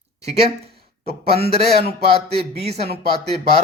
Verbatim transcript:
ठीक है। तो पंद्रह अनुपाते बीस अनुपाते बारह